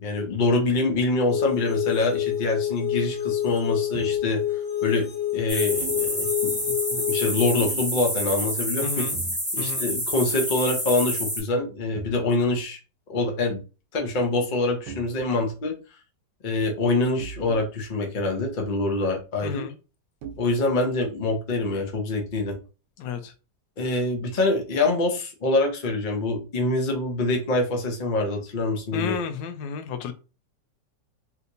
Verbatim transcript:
Yani doğru bilim bilmiyor olsam bile mesela işte D L C'nin giriş kısmı olması işte böyle eee işte Lord of the Blood yani anlatabiliyor Hı hı. muyum? Hı hı. İşte konsept olarak falan da çok güzel. Eee, bir de oynanış ol yani tabii şu an boss olarak düşündüğümüzde en mantıklı, eee, oynanış olarak düşünmek herhâlde. Tabii Lord'u da Hı ayrı. hı. O yüzden ben de Morg'daydım ya, çok zevkliydi. Evet. Eee, bir tane yan boss olarak söyleyeceğim. Bu Invisible Blade Knife Assassin vardı, hatırlar mısın Hı bilmiyorum. hı. Hı hı. Hatır